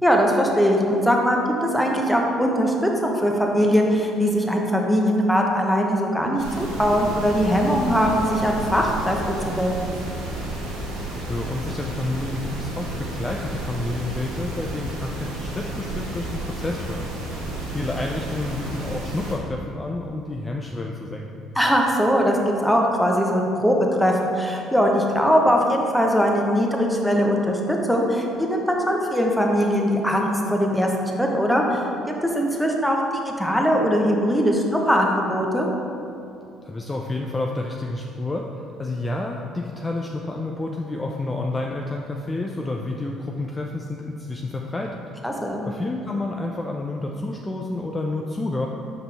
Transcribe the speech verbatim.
Ja, das verstehe ich. Und sag mal, gibt es eigentlich auch Unterstützung für Familien, die sich ein Familienrat alleine so gar nicht zutrauen oder die Hemmung haben, sich an Fachkräfte zu wenden? Für unsichere Familien gibt es oft begleitete Familienwege, bei denen Fachkräfte Schritt für Schritt durch den Prozess führen. Viele Einrichtungen bieten auch Schnuppertreffen an, um die Hemmschwelle zu senken. Ach so, das gibt's auch, quasi so ein Probetreffen. Ja, und ich glaube auf jeden Fall so eine niedrigschwelle Unterstützung, die nimmt dann schon vielen Familien die Angst vor dem ersten Schritt, oder? Gibt es inzwischen auch digitale oder hybride Schnupperangebote? Da bist du auf jeden Fall auf der richtigen Spur. Also ja, digitale Schnupperangebote wie offene Online-Elterncafés oder Videogruppentreffen sind inzwischen verbreitet. Klasse. Bei vielen kann man einfach anonym dazustoßen oder nur zuhören.